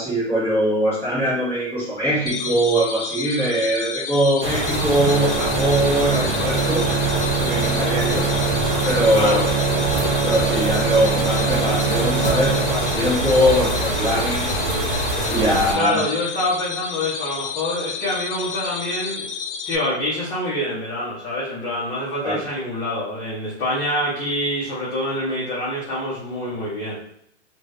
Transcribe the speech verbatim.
así, rollo, estaba mirándome incluso México o algo así, de, tengo México, Japón, todo esto, me gustaría ir, pero, pero sí, ya tengo más preparación, ¿sabes? Más tiempo, más planning, y ya... Claro, yo estaba pensando eso, a lo mejor, es que a mí me gusta también, tío, aquí se está muy bien en verano, ¿sabes? En plan, no hace falta irse a ningún lado. En España, aquí, sobre todo en el Mediterráneo, estamos muy, muy bien.